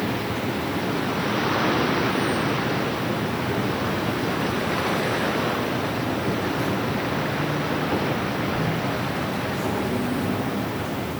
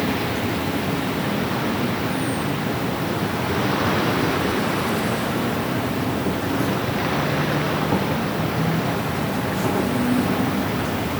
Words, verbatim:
(no speech)